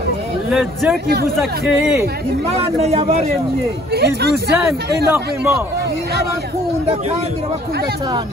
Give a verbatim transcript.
Le Dieu qui vous a créé, il vous aime énormément.